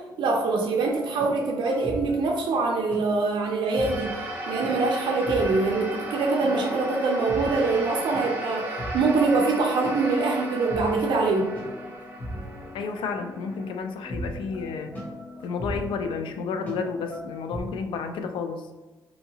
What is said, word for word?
لا خلاص، يبقى انت تحاولي تبعدي ابنك نفسه عن عن العيال دي، لان ملهاش حل تاني، لان كده كده المشاكل هتفضل موجوده، لان اصلا هيبقى ممكن يبقى في تحريض من الاهل بعد كده عليهم. ايوه فعلا ممكن كمان صح، يبقى في الموضوع يكبر، يبقى مش مجرد ولاد وبس، الموضوع ممكن يكبر عن كده خالص.